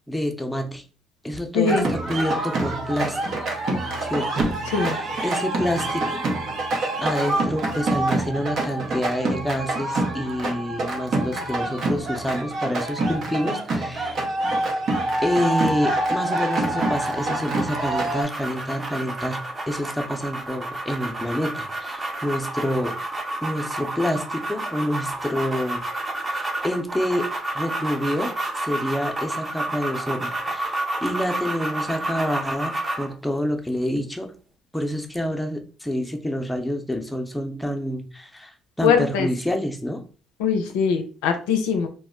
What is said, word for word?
de tomate. Eso todo sí. Está cubierto por plástico, ¿cierto? Sí. Ese plástico adentro pues almacena una cantidad de gases y más los que nosotros usamos para esos cultivos. Eh, más o menos eso pasa, eso se empieza a calentar, calentar, calentar. Eso está pasando en el planeta. Nuestro, nuestro plástico o nuestro ente recluido sería esa capa de ozono. Y la tenemos acabada por todo lo que le he dicho. Por eso es que ahora se dice que los rayos del sol son tan, tan fuertes, perjudiciales, ¿no? Uy, sí, hartísimo.